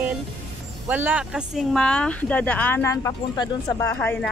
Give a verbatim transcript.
Wala kasing madadaanan papunta dun sa bahay na